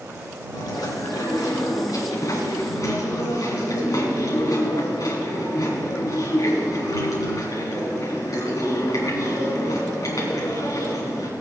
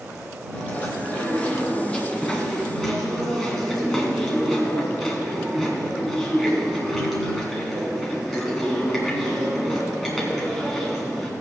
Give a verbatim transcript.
(no speech)